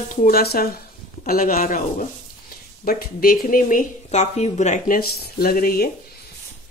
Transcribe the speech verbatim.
थोड़ा सा अलग आ रहा होगा, बट देखने में काफी ब्राइटनेस लग रही है।